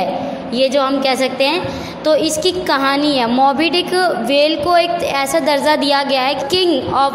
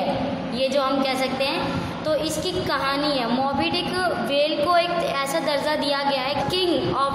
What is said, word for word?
ये जो हम कह सकते हैं। तो इसकी कहानी है, मॉबी डिक व्हेल को एक ऐसा दर्जा दिया गया है किंग ऑफ